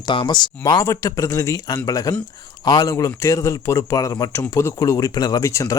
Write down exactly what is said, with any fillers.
Thomas, மாவட்ட பிரதிநிதி அன்பழகன், ஆலங்குளம் தேர்தல் பொறுப்பாளர் மற்றும் பொதுக்குழு உறுப்பினர் ரவிச்சந்திரன்,